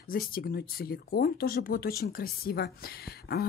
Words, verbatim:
застегнуть целиком. Тоже будет очень красиво.